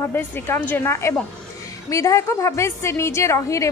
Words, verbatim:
ଭାବେ ଶ୍ରୀକାନ୍ତ ଜେନା ଏବଂ ବିଧାୟକ ଭାବେ ସେ ନିଜେ ରହି